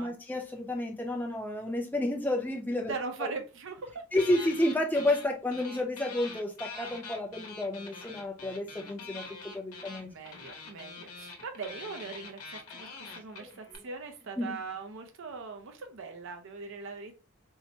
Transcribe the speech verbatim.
Ma sì, assolutamente. No, no, no, è un'esperienza orribile Da non perché poi fare più. sì, sì, sì, sì, infatti io poi sta quando mi son resa conto ho staccato un po' la pellicola, ne ho messo un'altra, adesso funziona tutto correttamente. Meglio, meglio. Va bene, io volevo ringraziarti per questa conversazione, è Mh. stata molto molto bella, devo dire la veri